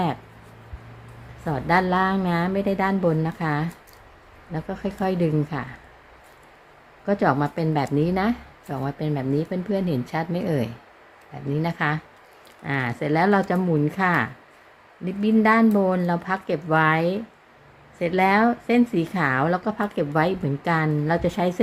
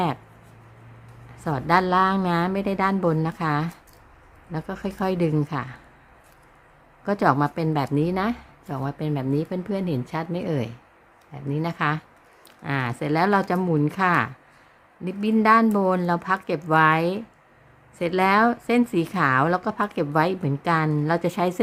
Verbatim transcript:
กสอดด้านล่างนะไม่ได้ด้านบนนะคะแล้วก็ค่อยๆดึงค่ะก็จะออกมาเป็นแบบนี้นะออกมาเป็นแบบนี้เพื่อนๆเห็นชัดไหมเอ่ยแบบนี้นะคะอ่าเสร็จแล้วเราจะหมุนค่ะริบบิ้นด้านบนเราพักเก็บไว้เสร็จแล้วเส้นสีขาวเราก็พักเก็บไว้เหมือนกันเราจะใช้